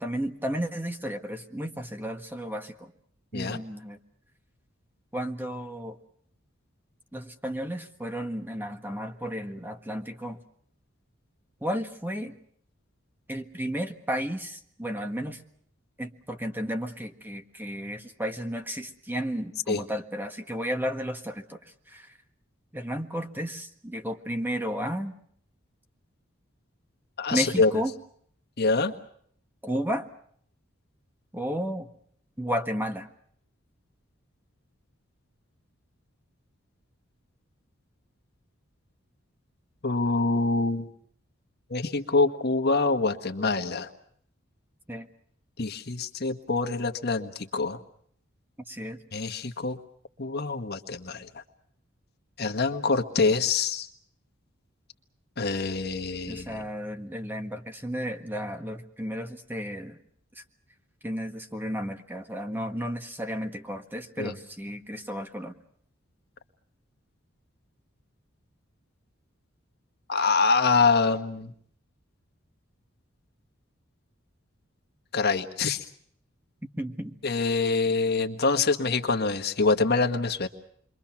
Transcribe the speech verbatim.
También, también es de historia, pero es muy fácil, ¿no? Es algo básico. ¿Ya? Mm, a ver. Cuando los españoles fueron en alta mar por el Atlántico, ¿cuál fue el primer país, bueno, al menos en- porque entendemos que, que, que esos países no existían como Sí. tal, pero así que voy a hablar de los territorios. Hernán Cortés llegó primero a Ah, soy México, ¿Ya? Cuba o Guatemala. Uh, México, Cuba o Guatemala. Sí, Dijiste por el Atlántico. así es. México, Cuba o Guatemala. Hernán Cortés. O eh, sea, en la embarcación de la- los primeros este, quienes descubrieron América. O sea, no, no necesariamente Cortés, pero sí. sí Cristóbal Colón. Ah, caray. Eh, entonces México no es. Y Guatemala no me suena.